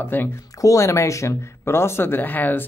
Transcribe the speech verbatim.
thing. Cool animation, but also that it has